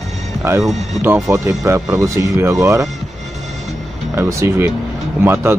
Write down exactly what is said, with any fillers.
Aí eu vou botar uma foto aí pra, pra vocês verem agora. Aí vocês verem o matador.